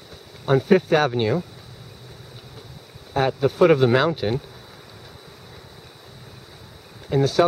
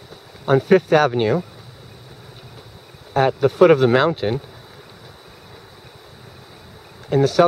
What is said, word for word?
on Fifth Avenue at the foot of the mountain in the south